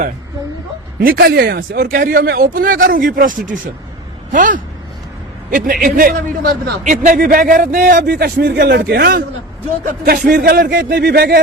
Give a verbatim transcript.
निकलिए यहाँ से। और कह रही हो मैं ओपन में करूंगी प्रोस्टिट्यूशन। हाँ, इतने इतने इतने भी बेगैरत नहीं है अभी कश्मीर के लड़के। हाँ, कश्मीर के लड़के इतने भी बेगैरत